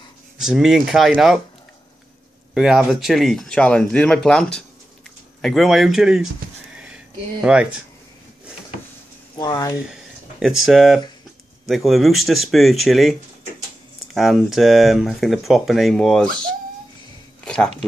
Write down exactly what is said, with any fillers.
This is me and Kai now. We're going to have a chili challenge. This is my plant. I grow my own chilies. Yeah. Right. Why? It's, uh, they call it Rooster Spur chili. And um, I think the proper name was Capri.